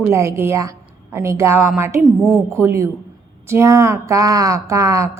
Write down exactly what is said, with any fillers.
ફૂલાઈ ગયા અને ગાવા માટે મોં ખોલ્યું. જ્યાં કા કા